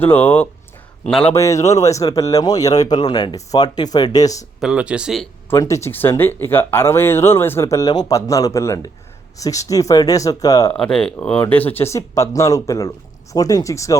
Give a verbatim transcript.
ఇందులో నలభై ఐదు రోజులు వయసు గల పిల్లలేమో ఇరవై పిల్లలు ఉన్నాయండి. ఫార్టీ ఫైవ్ డేస్ పిల్లలు వచ్చేసి ట్వంటీ చిక్స్ అండి. ఇక అరవై ఐదు రోజులు వయసు గల పిల్లలేమో పద్నాలుగు పిల్లలు అండి. సిక్స్టీ ఫైవ్ డేస్ యొక్క అంటే డేస్ వచ్చేసి పద్నాలుగు పిల్లలు, ఫోర్టీన్ చిక్స్గా